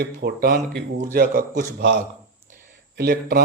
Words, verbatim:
photon की ऊर्जा का कुछ भाग इलेक्ट्रॉन